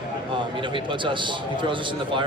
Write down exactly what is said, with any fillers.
Um, you know, he puts us, he throws us in the fire.